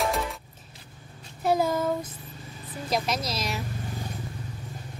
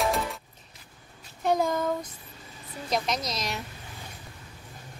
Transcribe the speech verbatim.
Hello, xin chào cả nhà.